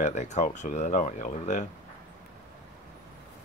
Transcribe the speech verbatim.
About their culture, they don't want you to live there.